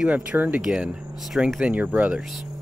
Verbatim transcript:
You have turned again, strengthen your brothers.